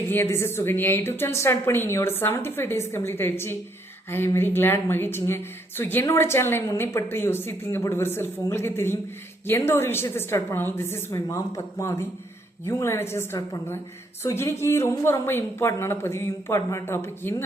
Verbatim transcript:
This is Sukanya YouTube channel start பண்ணி இன்னையோட seventy five days complete ஆயிடுச்சு. ஐ எம் வெரி கிளாட், மகிழ்ச்சிங்க. So என்னோட சேனலை முன்னே பற்றி யோசி திங்கப்படுவர் செல்ஃப். உங்களுக்கே தெரியும், எந்த ஒரு விஷயத்தை ஸ்டார்ட் பண்ணாலும் this is my mom Padmavathi இவங்களை நினைச்சு ஸ்டார்ட் பண்ணுறேன். ஸோ இன்னைக்கு ரொம்ப ரொம்ப இம்பார்ட்டண்டான பதிவு, இம்பார்ட்டண்டான டாபிக் என்ன